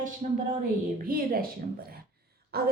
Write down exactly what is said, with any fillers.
Rash number और ये भी रैश नंबर है।